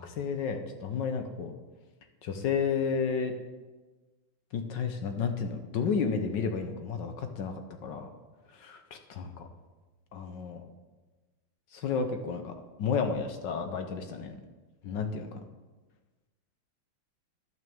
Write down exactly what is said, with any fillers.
生でちょっとあんまりなんかこう女性に対してな、なんていうの、どういう目で見ればいいのかまだ分かってなかったから、ちょっとなんかあのそれは結構なんかモヤモヤしたバイトでしたね。なんていうのかな、